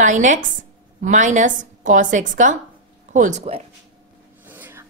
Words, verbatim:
Sine x minus cos x का whole square.